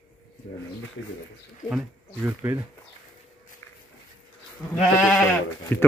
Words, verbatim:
Hani, görpeydi. Bitti.